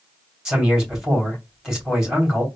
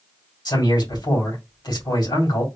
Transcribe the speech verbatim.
Some years before, this boy's uncle,